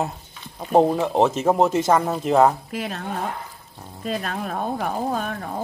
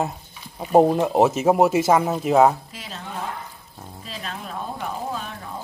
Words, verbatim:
Ốc bu nữa. Ủa chị có mua tiêu xanh không chị bà? Kia lặn lỗ. À. Kia lặn lỗ rổ rổ